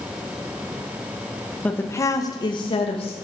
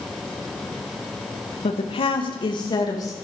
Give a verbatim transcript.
But the past is set of